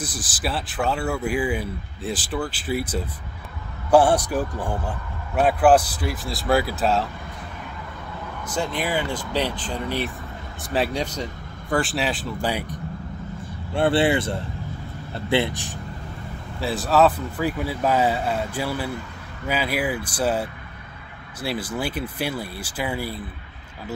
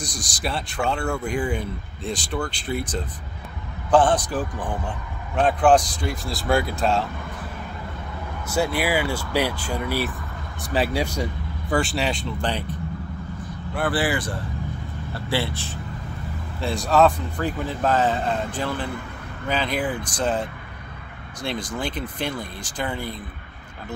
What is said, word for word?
This is Scott Trotter over here in the historic streets of Pawhuska, Oklahoma, right across the street from this mercantile. Sitting here on this bench underneath this magnificent First National Bank. And over there is a, a bench that is often frequented by a, a gentleman around here. It's, uh, his name is Lincoln Finley. He's turning